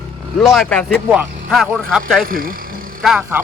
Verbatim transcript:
ร้อยแปดสิบบวกถ้าคนขับใจถึงกล้าขับ